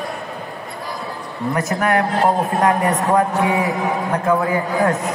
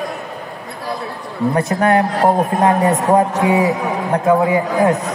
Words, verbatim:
Начинаем полуфинальные схватки на ковре С.